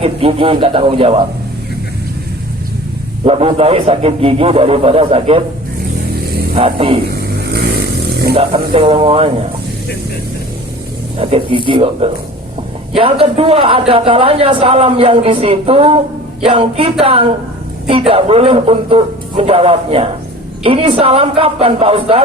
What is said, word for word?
gigi nggak tanggung jawab. Lebih baik sakit gigi daripada sakit hati. Nggak penting semuanya. Sakit gigi kok. Yang kedua, ada kalanya salam yang di situ yang kita tidak boleh untuk menjawabnya. Ini salam kapan Pak Ustaz?